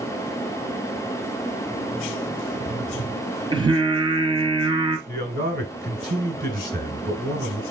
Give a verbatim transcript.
The Angara continued to descend, but was